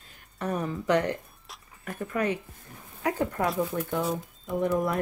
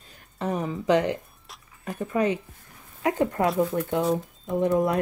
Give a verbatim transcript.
Um, but I could probably, I could probably go a little lighter.